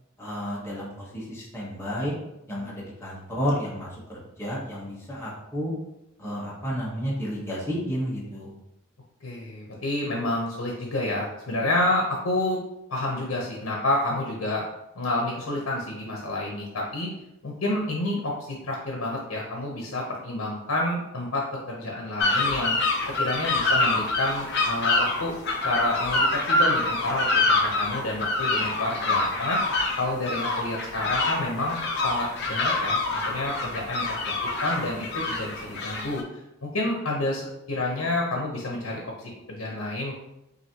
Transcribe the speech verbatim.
eee, dalam posisi standby yang ada di kantor, yang masuk kerja, yang bisa aku, eee, apa namanya, delegasiin gitu. Oke, berarti memang sulit juga ya. Sebenarnya aku paham juga sih kenapa kamu juga mengalami kesulitan sih di masalah ini. Tapi mungkin ini opsi terakhir banget ya. Kamu bisa pertimbangkan tempat pekerjaan lain yang sekiranya bisa memberikan eh, waktu secara yang lebih fleksibel nih antara waktu kerja kamu dan waktu di rumah ya. Karena kalau dari yang aku lihat sekarang kan memang sangat benar ya. Maksudnya kerjaan yang kamu lakukan dan itu tidak bisa diganggu. Mungkin ada sekiranya kamu bisa mencari opsi pekerjaan lain